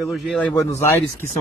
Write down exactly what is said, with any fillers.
Eu elogiei lá em Buenos Aires, que são